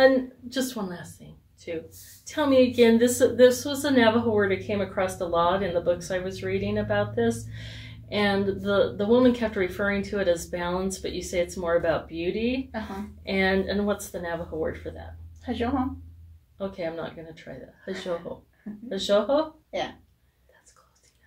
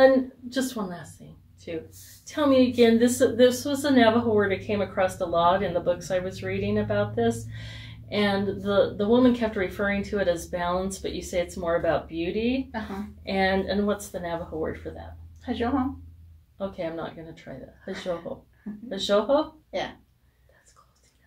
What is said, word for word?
And just one last thing too. Tell me again, this, this was a Navajo word I came across a lot in the books I was reading about this. And the, the woman kept referring to it as balance, but you say it's more about beauty. Uh-huh. And, and what's the Navajo word for that? Hajoho. Okay, I'm not going to try that. Hajoho. Hajoho? Yeah. That's close